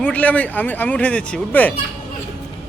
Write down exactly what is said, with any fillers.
উঠলে আমি আমি আমি উঠে দিচ্ছি, উঠবে?